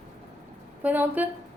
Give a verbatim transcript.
അപ്പോൾ നമുക്ക്